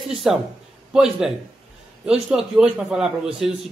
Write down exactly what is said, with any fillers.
descrição. Pois bem, eu estou aqui hoje para falar para vocês o seguinte.